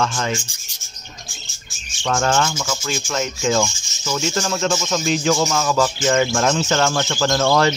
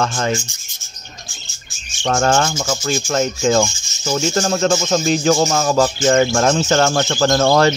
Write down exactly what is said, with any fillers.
bahay para maka-free flight kayo. So dito na magtatapos ang video ko mga ka-backyard. Maraming salamat sa panonood.